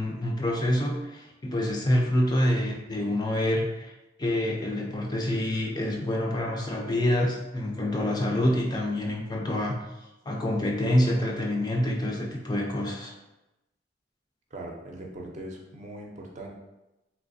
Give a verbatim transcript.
un proceso y pues este es el fruto de, de uno ver que el deporte sí es bueno para nuestras vidas en cuanto a la salud y también en cuanto a, a competencia, entretenimiento y todo este tipo de cosas. Claro, el deporte es muy importante.